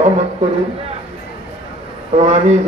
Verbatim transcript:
রহমত করুন ও আমি